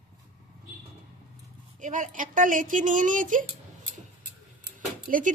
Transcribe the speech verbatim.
এবার একটা লেচি নিয়ে নিয়েছি, লেচি